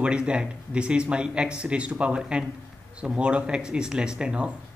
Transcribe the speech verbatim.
What is that? This is my x raised to power n. So mod of x is less than of